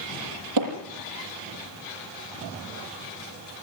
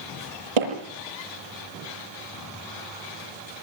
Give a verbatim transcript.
(no speech)